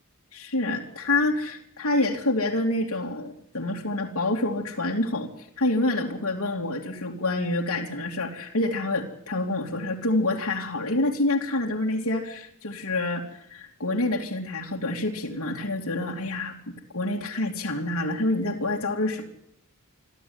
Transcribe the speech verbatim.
是他，他也特别的那种怎么说呢，保守和传统。他永远都不会问我就是关于感情的事儿，而且他会他会跟我说，他说中国太好了，因为他天天看的都是那些就是国内的平台和短视频嘛，他就觉得哎呀，国内太强大了。他说你在国外遭遇什